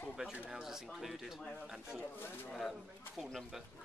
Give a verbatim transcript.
Four bedroom houses included, and four, um, full number